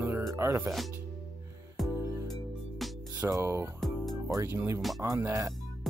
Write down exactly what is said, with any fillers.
another artifact. So, or you can leave them on that